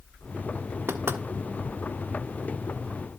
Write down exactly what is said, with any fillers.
(no speech)